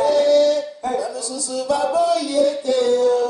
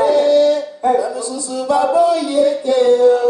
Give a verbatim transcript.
Hey, hey,